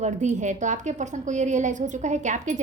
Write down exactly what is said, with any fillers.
वर्दी है। तो आपके पर्सन को ये रियलाइज हो चुका है कि आपके